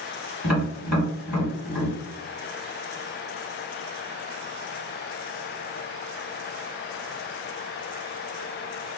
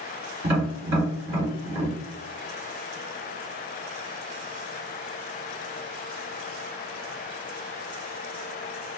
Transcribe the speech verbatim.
(no speech)